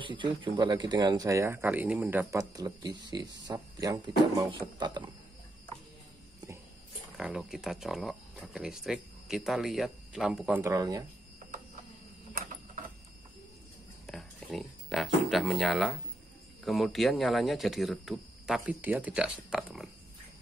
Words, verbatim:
Situ, jumpa lagi dengan saya. Kali ini mendapat televisi sub yang tidak mau setatem. Nih, kalau kita colok pakai listrik, kita lihat lampu kontrolnya. Nah, ini, nah sudah menyala. Kemudian nyalanya jadi redup, tapi dia tidak setat, teman.